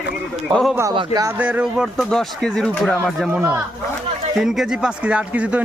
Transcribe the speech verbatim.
ও বাবা, কাদের উপর তো দশ কেজির উপরে আমার যেমন হয়, তিন কেজি পাঁচ কেজি আট কেজি তো